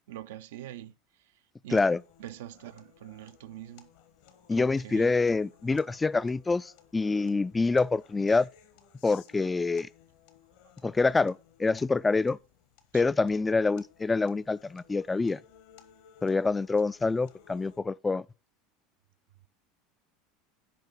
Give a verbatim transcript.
lo que hacía y, y Claro. empezaste a poner tú mismo. Y yo me Ok. inspiré, vi lo que hacía Carlitos y vi la oportunidad porque, porque era caro, era súper carero, pero también era la, ul- era la única alternativa que había. Pero ya cuando entró Gonzalo, pues cambió un poco el juego.